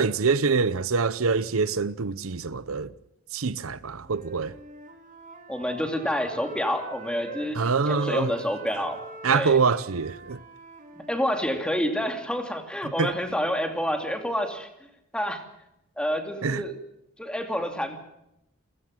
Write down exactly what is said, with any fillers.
你职业训练，你还是要需要一些深度计什么的器材吧？会不会？我们就是戴手表，我们有一只潜水用的手表。Apple Watch。Apple Watch 也可以，但通常我们很少用 Apple Watch。Apple Watch 它呃就是就是 Apple 的产